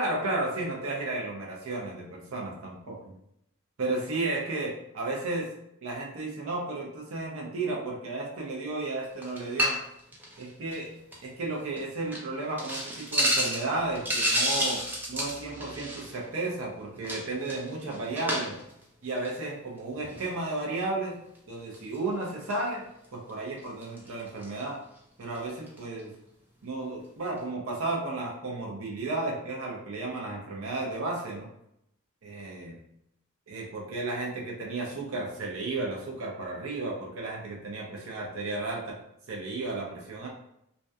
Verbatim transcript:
Claro, claro, sí, no te vas a ir a aglomeraciones de personas tampoco. Pero sí, es que a veces la gente dice, no, pero entonces es mentira porque a este le dio y a este no le dio. Es que, es que lo que ese es el problema con este tipo de enfermedades, que no, no es cien por ciento certeza porque depende de muchas variables. Y a veces es como un esquema de variables donde si una se sale, pues por ahí es por donde entra la enfermedad. Pero a veces pues, no, bueno, como pasaba con las comorbilidades, que es a lo que le llaman las enfermedades de base, ¿no? Eh, eh, ¿Por qué la gente que tenía azúcar se le iba el azúcar para arriba? ¿Por qué la gente que tenía presión arterial alta se le iba la presión alta?